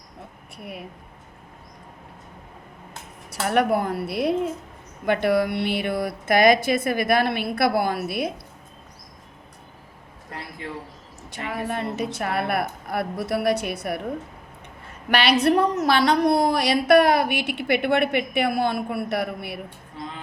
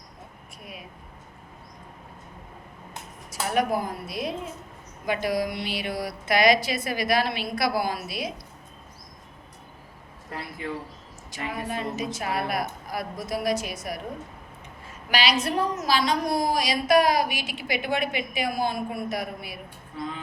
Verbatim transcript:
Okay. చాలా బాగుంది. But మీరు తయారు చేసే విధానం ఇంకా బాగుంది. Thank you. చాలా అంటే చాలా అద్భుతంగా చేశారు. మ్యాక్సిమం మనము ఎంత వీటికి పెట్టుబడి పెట్టాము అనుకుంటారు మీరు?